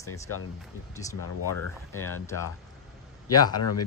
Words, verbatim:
thing's got a decent amount of water, and uh, yeah, I don't know, maybe